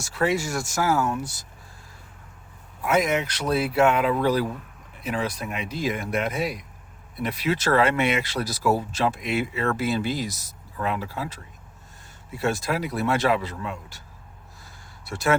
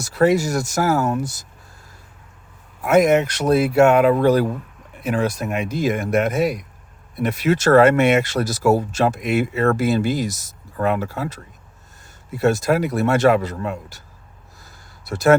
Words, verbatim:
As crazy as it sounds, I actually got a really interesting idea in that, hey, in the future, I may actually just go jump Airbnbs around the country, because technically my job is remote. So technically,